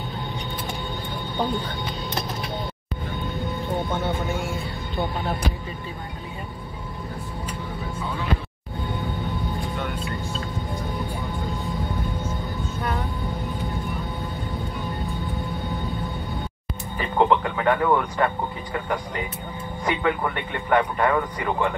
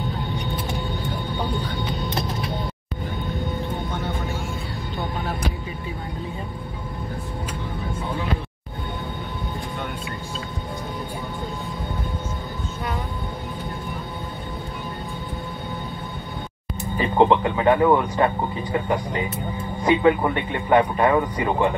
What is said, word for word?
चौपाना अपनी चौपाना अपनी टिट्टी बांध ली है। टीप को बक्कल में डाले और स्ट्रैप को खींचकर कस ले। सीट बेल्ट खोलने के लिए फ्लैप उठाए और सिरों को अलग